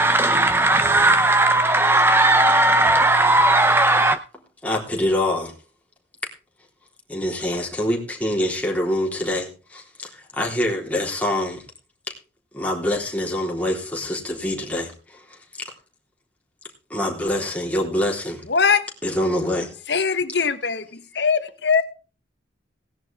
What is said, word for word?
I put it all in his hands. Can we ping and share the room today? I hear that song, My Blessing is on the way for Sister V today. My blessing, your blessing what? Is on the way. Say it again, baby. Say it again.